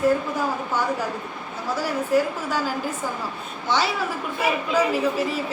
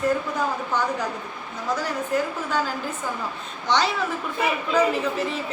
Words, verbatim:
செருப்பு தான் வந்து பாதுகாக்குது. இந்த முதல்ல இந்த செருப்புக்கு தான் நன்றி சொல்லணும். வாங்கி வந்து கொடுத்தவருக்கு கூட மிகப்பெரிய